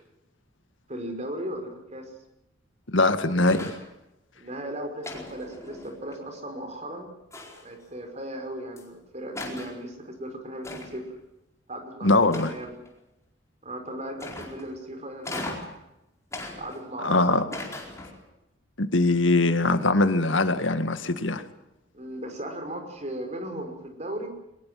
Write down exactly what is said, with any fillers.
في الدوري ولا في الكاس؟ لا في النهائي. النهائي لا وكاس الثلاث لسه الثلاث اصلا مؤخرا بقت فايقه قوي يعني فرقه كتير يعني لسه كسبت توتنهام اتنين صفر تعادلت لا والله. اه طلعت اخر فيلا بالسيمي فاينل تعادلت مع اه دي هتعمل قلق يعني مع السيتي يعني. مم، بس اخر ماتش منهم في الدوري